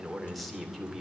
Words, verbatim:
In order to see if you'll be